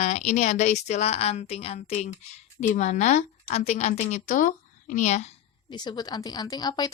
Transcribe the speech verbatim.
Nah, ini ada istilah anting-anting, di mana anting-anting itu ini ya disebut anting-anting. Apa itu